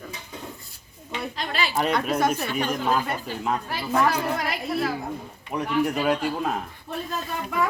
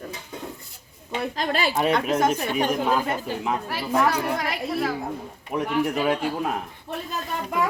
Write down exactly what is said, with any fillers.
আরে ব্রাউজে ফ্রিজে মাছ আছে মাছ পলিথিন দিয়ে ধরে দিব না